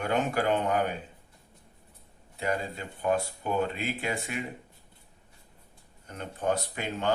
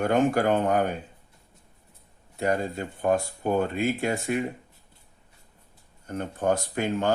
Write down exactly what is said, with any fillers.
ગરમ કરવામાં આવે ત્યારે તે ફોસ્ફોરિક એસિડ અને ફોસ્ફેનમાં